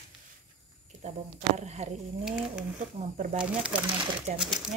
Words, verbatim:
kita bongkar hari ini untuk memperbanyak dan mempercantiknya.